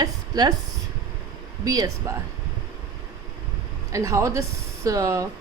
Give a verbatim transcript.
S plus B S bar. And how this uh,